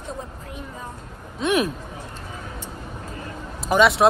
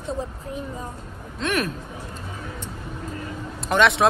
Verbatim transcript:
With cream though. Mmm. Oh, that strawberry.